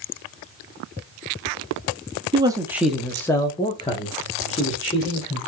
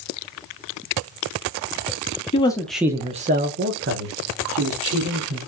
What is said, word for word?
She wasn't cheating herself or Cuddy. She was cheating